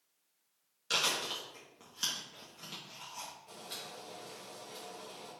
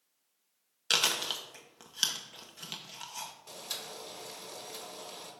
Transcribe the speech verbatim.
(no speech)